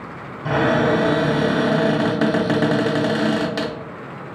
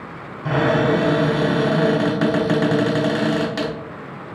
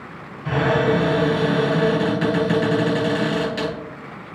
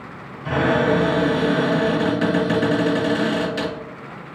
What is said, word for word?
(no speech)